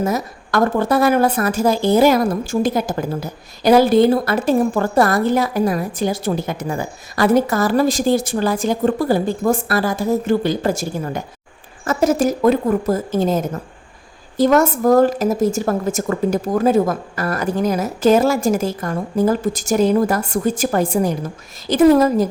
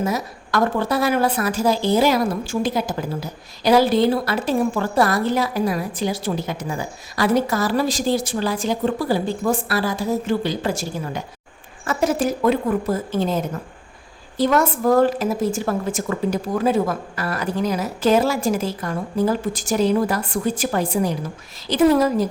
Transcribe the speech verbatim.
എന്ന് അവർ പുറത്താകാനുള്ള സാധ്യത ഏറെയാണെന്നും ചൂണ്ടിക്കാട്ടപ്പെടുന്നുണ്ട്. എന്നാൽ രേണു അടുത്തെങ്ങും പുറത്ത് ആകില്ല എന്നാണ് ചിലർ ചൂണ്ടിക്കാട്ടുന്നത്. അതിന് കാരണം വിശദീകരിച്ചുള്ള ചില കുറിപ്പുകളും ബിഗ് ബോസ് ആരാധക ഗ്രൂപ്പിൽ പ്രചരിക്കുന്നുണ്ട്. അത്തരത്തിൽ ഒരു കുറിപ്പ് ഇങ്ങനെയായിരുന്നു. ഇവാസ് വേൾഡ് എന്ന പേജിൽ പങ്കുവച്ച കുറിപ്പിൻ്റെ പൂർണ്ണരൂപം അതിങ്ങനെയാണ്. കേരള ജനതയെ കാണൂ, നിങ്ങൾ പുച്ഛിച്ച രേണുദ സുഖിച്ച് പൈസ നേടുന്നു. ഇത് നിങ്ങൾ